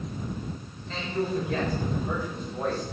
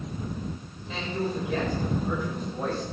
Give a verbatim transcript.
And you'll forget the merchant's voice